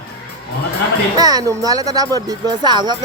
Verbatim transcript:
หนุ่มน้อยรัตนเบิร์ดบิดเบอร์สามครับ